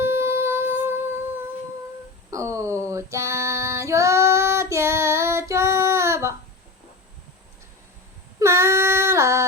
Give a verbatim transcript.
ô cha yo tia cho bọ ma là